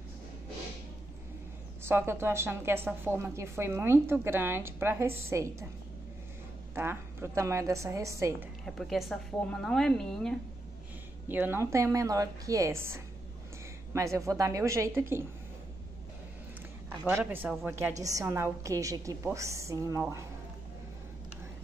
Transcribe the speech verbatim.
Só que eu tô achando que essa forma aqui foi muito grande pra receita, tá? Pro tamanho dessa receita. É porque essa forma não é minha e eu não tenho menor que essa. Mas eu vou dar meu jeito aqui. Agora, pessoal, eu vou aqui adicionar o queijo aqui por cima, ó.